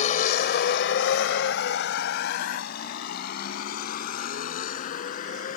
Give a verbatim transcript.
(no speech)